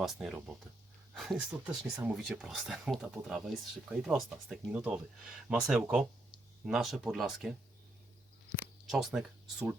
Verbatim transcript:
własnej roboty. Jest to też niesamowicie proste, bo ta potrawa jest szybka i prosta. Stek minutowy. Masełko, nasze podlaskie, czosnek, sól,